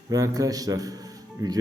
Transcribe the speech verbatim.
Ve arkadaşlar